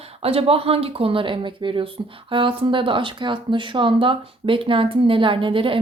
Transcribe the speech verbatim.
Acaba hangi konulara emek veriyorsun? Hayatında ya da aşk hayatında şu anda beklentin neler, nelere emek